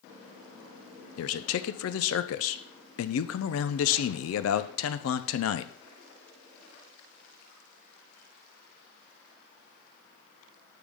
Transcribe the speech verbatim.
There's a ticket for the circus, and you come around to see me about ten o'clock tonight.